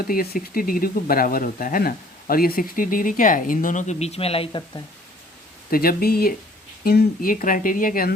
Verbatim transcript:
तो ये साठ डिग्री के बराबर होता है ना, और ये साठ डिग्री क्या है, इन दोनों के बीच में लाई करता है। तो जब भी ये इन ये क्राइटेरिया के अंदर